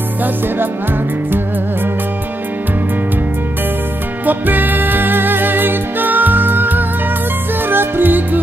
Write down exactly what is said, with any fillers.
să se rământă. Copii, da, se răbrică